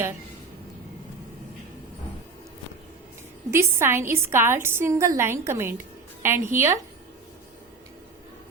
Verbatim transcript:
This sign is called single line comment. And here